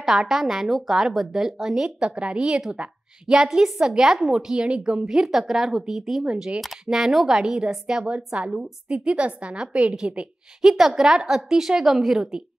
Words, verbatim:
Tata nano कारबद्दल अनेक तक्रारी येत होत्या। यातली सगळ्यात मोठी आणि गंभीर तक्रार होती ती म्हणजे नॅनो गाडी रस्त्यावर चालू स्थितीत असताना पेट घेते। ही तक्रार अतिशय गंभीर होती।